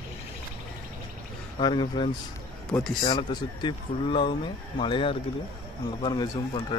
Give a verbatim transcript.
பாருங்கள் ஃப்ரெண்ட்ஸ், சேலத்தை சுற்றி ஃபுல்லாகவுமே மழையாக இருக்குது. அங்கே பாருங்கள், ஜூம் பண்ணுறேன்.